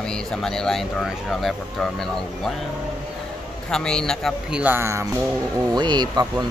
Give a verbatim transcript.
Kami sa Manila International Airport Terminal one. Kami nakapila, muuwi papunta